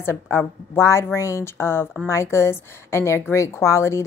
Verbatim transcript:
A, a wide range of micas, and they're great quality.